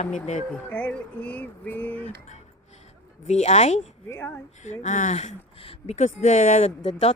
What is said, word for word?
Levy. L E V V I? V I. Ah, because the the dot